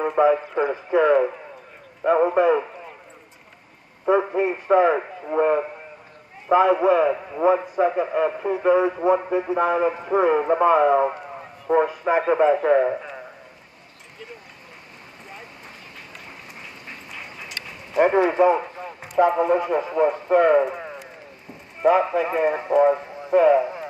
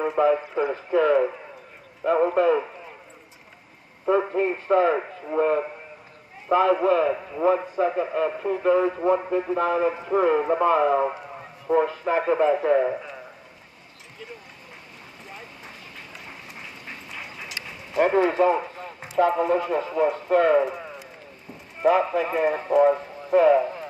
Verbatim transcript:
Everybody Curtis Carey. That will make thirteen starts with five wins, one second and two thirds, one fifty-nine and three the mile for Smacker back there. Henry's Oats Chocolicious was third. Not thinking was fifth.